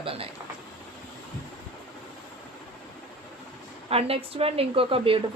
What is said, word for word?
बनाए। And next one ఇంకొక beautiful